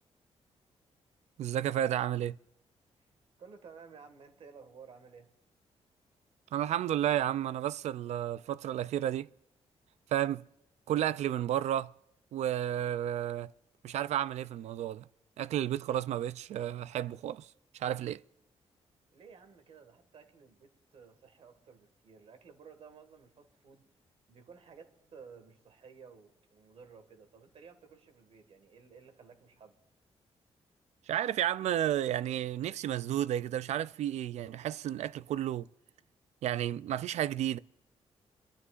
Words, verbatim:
ازيك يا فادي عامل ايه؟ كله تمام يا عم، انت ايه الاخبار؟ عامل ايه؟ انا الحمد لله يا عم. انا بس ال- الفترة الأخيرة دي فاهم، كل اكلي من بره ومش عارف اعمل ايه في الموضوع ده. اكل البيت خلاص ما بقتش احبه خالص، مش عارف ليه. ليه يا عم كده؟ ده حتى اكل البيت صحي اكتر بكتير. الاكل بره ده معظم الفاست فود بيكون حاجات مش صحيه و- ومضره وكده. طب انت ليه ما بتاكلش في البيت؟ يعني ايه اللي إيه اللي خلاك مش حابه؟ مش عارف يا عم، يعني نفسي مسدودة كده، مش عارف في ايه، يعني حاسس ان الاكل كله يعني ما فيش حاجة جديدة.